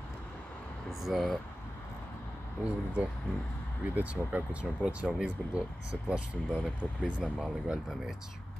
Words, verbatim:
za uzbrdo. Vidjet ćemo kako ćemo proći, ali nizbrdo se plašim da ne prokliznem, ali valjda neću.